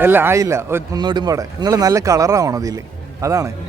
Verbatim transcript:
അല്ല ആയില്ല, ഒന്നുകൂടി പോടെ. നിങ്ങൾ നല്ല കളറാവണം അതിൽ, അതാണ്.